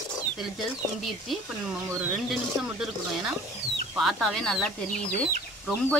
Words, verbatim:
தெளிச்சது சுண்டிடுச்சு. இப்போ நம்ம ஒரு ரெண்டு நிமிஷம் மட்டும் இருக்கணும், ஏன்னா பார்த்தாவே நல்லா தெரியுது. ரொம்ப